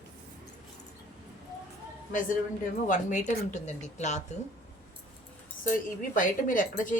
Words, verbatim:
Measurement ఏమో one metre ఉంటుందండి cloth. So ఇవి బయట మీరు ఎక్కడ చే